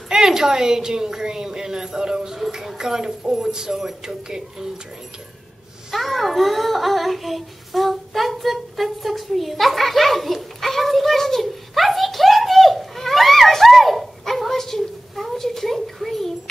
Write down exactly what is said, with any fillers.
anti-aging cream, and I thought I was looking kind of old, so I took it and drank it. Oh, well, oh, okay. Well, that sucks, that sucks for you. That's candy. I have a question. That's candy. I have a question. I have a question. Why would you drink cream?